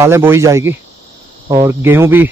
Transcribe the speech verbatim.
दालें बोई जाएगी और गेहूं भी